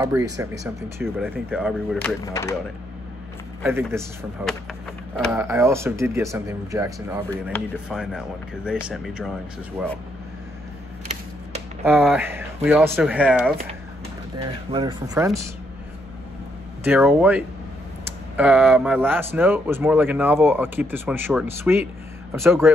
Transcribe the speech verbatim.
Aubrey sent me something too, but I think that Aubrey would have written Aubrey on it. I think this is from Hope. Uh, I also did get something from Jackson and Aubrey, and I need to find that one because they sent me drawings as well. Uh, we also have a letter from friends. Daryl White. Uh, my last note was more like a novel. I'll keep this one short and sweet. I'm so grateful